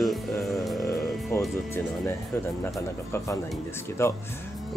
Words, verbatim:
構図っていうのはね普段なかなか描かないんですけど、